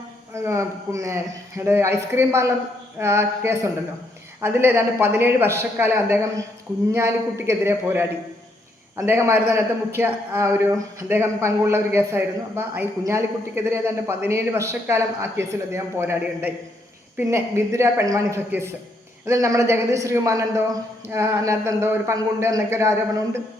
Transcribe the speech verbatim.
പിന്നെ ice cream parlour കേസുണ്ടല്ലോ, അതിൽ ഏതാണ്ട് പതിനേഴ് വർഷക്കാലം അദ്ദേഹം കുഞ്ഞാലിക്കുട്ടിക്കെതിരെ പോരാടി. അദ്ദേഹമായിരുന്നു അതിനകത്ത് മുഖ്യ ഒരു അദ്ദേഹം പങ്കുള്ള ഒരു കേസായിരുന്നു. അപ്പോൾ ഈ കുഞ്ഞാലിക്കുട്ടിക്കെതിരെ ഏതാണ്ട് പതിനേഴ് വർഷക്കാലം ആ കേസിൽ അദ്ദേഹം പോരാടിയുണ്ടായി. പിന്നെ വിതുര പെൺവാണിഭ കേസ്, അതിൽ നമ്മുടെ ജഗദീഷ് ശ്രീകുമാരൻ എന്തോ അതിനകത്ത് എന്തോ ഒരു പങ്കുണ്ട് എന്നൊക്കെ ഒരു ആരോപണമുണ്ട്.